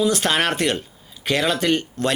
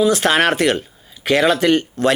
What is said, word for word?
മൂന്ന് സ്ഥാനാർത്ഥികൾ കേരളത്തിൽ